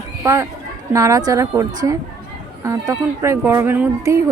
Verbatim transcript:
পা নাড়াচাড়া করছে, তখন প্রায় গরমের মধ্যেই